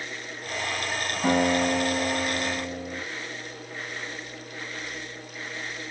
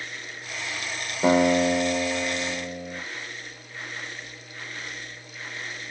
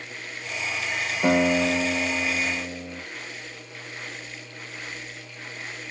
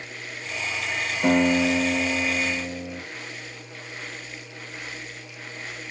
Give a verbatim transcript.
(no speech)